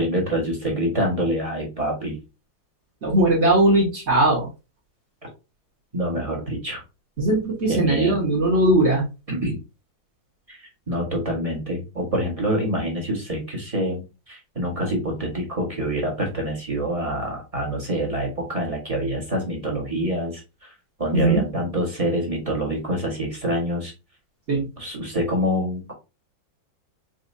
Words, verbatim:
Mientras yo esté gritándole, ay, papi. Lo muerda uno y chao. No, mejor dicho. Es el propio Qué escenario miedo. donde uno no dura. No, totalmente. O por ejemplo, imagínese usted que usted, en un caso hipotético, que hubiera pertenecido a, a, no sé, la época en la que había estas mitologías, donde Ujú. había tantos seres mitológicos así extraños. Sí. Us- ¿Usted cómo,